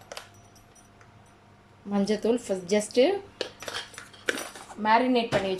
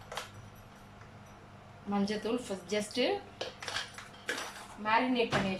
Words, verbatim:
மஞ்சத்தூள் just marinate பண்ணி